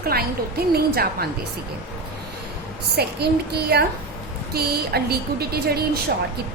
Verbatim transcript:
Client ਉੱਥੇ ਨਹੀਂ ਜਾ ਪਾਉਂਦੇ ਸੀਗੇ। ਸੈਕਿੰਡ ਕੀ ਆ ਕਿ ਲਿਕੁਇਡਿਟੀ ਜਿਹੜੀ ਇਨਸ਼ੋਰ